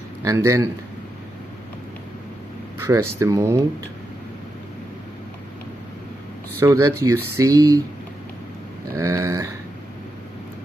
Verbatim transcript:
and then press the mode so that you see uh,